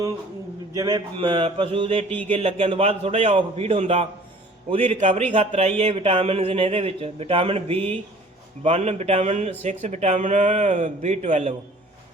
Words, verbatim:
ਜਿਵੇਂ ਪਸ਼ੂ ਦੇ ਟੀਕੇ ਲੱਗਣ ਤੋਂ ਬਾਅਦ ਥੋੜਾ ਜਿਹਾ ਆਫ ਫੀਡ ਹੁੰਦਾ, ਉਹਦੀ ਰਿਕਵਰੀ ਖਾਤਰ ਆਈ ਇਹ ਵਿਟਾਮਿਨਸ ਨੇ ਇਹਦੇ ਵਿੱਚ। Vitamin B one, vitamin six, vitamin B twelve.